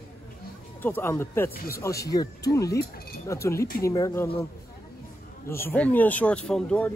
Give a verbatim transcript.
Tot aan de pet. Dus als je hier toen liep, nou, toen liep je niet meer, dan, dan, dan zwom je een soort van door.